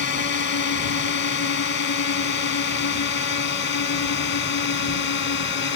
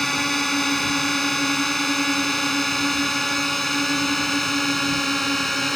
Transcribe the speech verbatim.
(no speech)